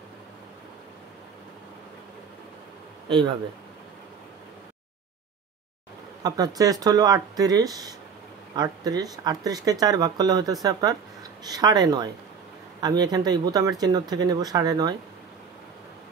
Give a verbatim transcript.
এইভাবে। আপনার চেস্ট হলো আটত্রিশ আটত্রিশ আটত্রিশকে চার ভাগ করলে হতেছে আপনার সাড়ে নয়। আমি এখান থেকে বোতামের চিহ্ন থেকে নেব সাড়ে নয়।